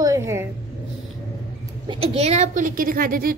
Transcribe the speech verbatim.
हैं। मैं अगेन आपको लिख के दिखा देती हूँ।